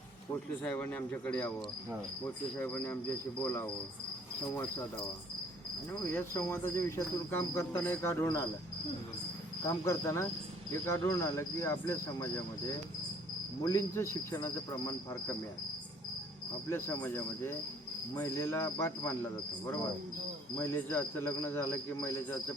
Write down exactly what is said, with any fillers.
भोसले साहेबांनी आमच्याकडे यावं, भोसले साहेबांनी आमच्याशी बोलावं, संवाद साधावा. आणि मग याच संवादाच्या विषयातून काम करताना एक आढळून आलं काम करताना एक आढळून आलं की आपल्या समाजामध्ये मुलींचं शिक्षणाचं प्रमाण फार कमी आहे. आपल्या समाजामध्ये महिलेला बाट मानला जातो, बरोबर. महिलेचं आजचं लग्न झालं की महिलेचं आजचं